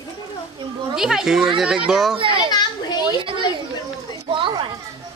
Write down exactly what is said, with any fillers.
দেখি এই যে দেখবো